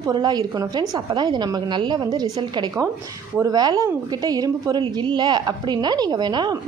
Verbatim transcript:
பொருளாக இருக்கணும் ஃப்ரெண்ட்ஸ். அப்போ தான் இது நமக்கு நல்ல வந்து ரிசல்ட் கிடைக்கும். ஒரு வேளை உங்ககிட்ட இரும்பு பொருள் இல்லை அப்படின்னா நீங்கள் வேணால்